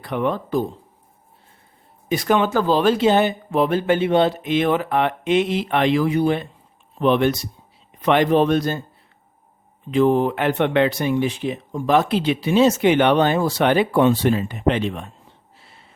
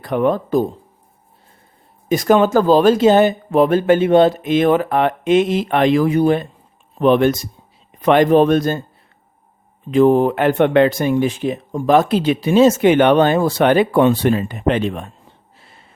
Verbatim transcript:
खवा तो। इसका मतलब वॉवेल क्या है? वॉवेल पहली बात ए और आ, ए ई आई ओ यू है। वॉवेल्स फाइव वॉवेल्स हैं जो अल्फ़ाबेट्स हैं इंग्लिश के, और बाकी जितने इसके अलावा हैं वो सारे कॉन्सोनेंट हैं। पहली बात